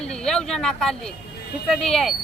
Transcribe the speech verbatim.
योजना काढली, खिचडी आहे.